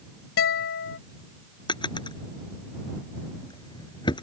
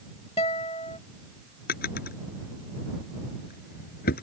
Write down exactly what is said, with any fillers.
(no speech)